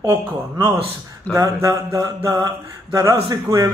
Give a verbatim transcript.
oko, nos, da, da, da, da, da razlikuje